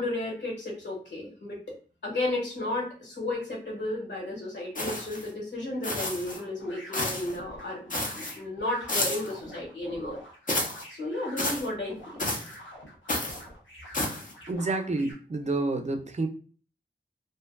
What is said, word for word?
rare kids, it's okay. But again, it's not so acceptable by the society. It's just the decision that the individual is making and uh, are not hearing the society anymore. So yeah, this is what I feel. Exactly. The the thing